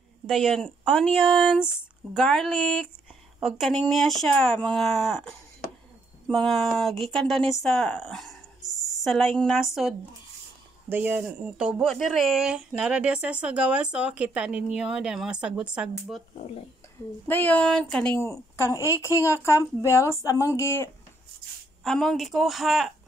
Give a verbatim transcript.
Dayon onions, garlic, og kaning niya siya mga mga gikan dani sa sa laing nasod. Dayon tubo dire, nara dia sa gawas o kita ninyo dan mga sagbot-sagbot. Dayon kaning kang egg nga Campbell's among gi among gikuha